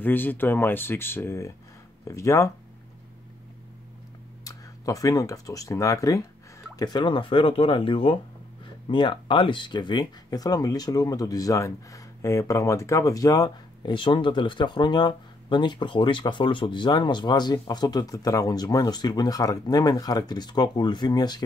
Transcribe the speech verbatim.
βίζει το εμ άι σιξ, ε, παιδιά. Το αφήνω και αυτό στην άκρη και θέλω να φέρω τώρα λίγο μια άλλη συσκευή και θέλω να μιλήσω λίγο με το design. Ε, πραγματικά, παιδιά, η Sony τα τελευταία χρόνια δεν έχει προχωρήσει καθόλου στο design. Μας βγάζει αυτό το τετραγωνισμένο στυλ που είναι χαρακ... ναι, χαρακτηριστικό, ακολουθεί μια